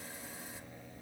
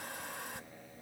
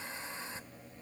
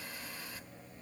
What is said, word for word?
(no speech)